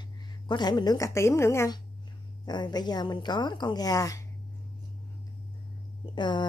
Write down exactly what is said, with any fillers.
có thể mình nướng cà tím nữa nha. Rồi bây giờ mình có con gà. Ờ,